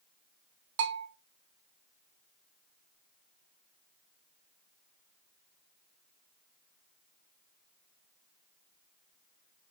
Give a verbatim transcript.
(no speech)